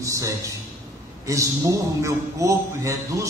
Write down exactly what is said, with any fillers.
sete. Esmurro meu corpo e reduzo